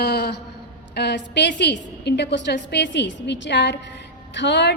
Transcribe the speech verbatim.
uh, uh, species, intercostal species, which are third